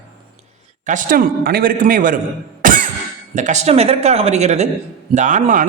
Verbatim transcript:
கஷ்டம் அனைவருக்குமே வரும். இந்த கஷ்டம் எதற்காக வருகிறது? இந்த ஆன்மா